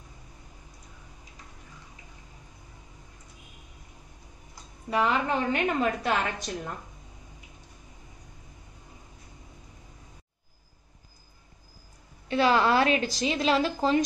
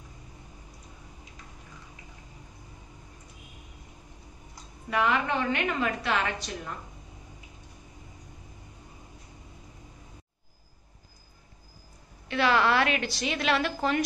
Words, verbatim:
இந்த ஆறின உடனே நம்ம எடுத்து அரைச்சிடலாம். இது ஆறிடுச்சு. இதுல வந்து கொஞ்சம்